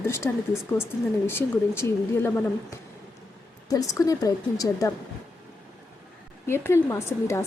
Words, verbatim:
అదృష్టాన్ని తీసుకొస్తుందనే విషయం గురించి ఈ వీడియోలో మనం తెలుసుకునే ప్రయత్నం చేద్దాం. ఏప్రిల్ మాసం ఈ రాశి